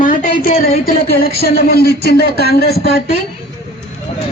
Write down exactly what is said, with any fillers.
మాట అయితే రైతులకు ఎలక్షన్ల ముందు ఇచ్చిందో కాంగ్రెస్ పార్టీ